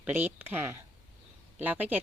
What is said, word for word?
ลิตรค่ะเราก็จะ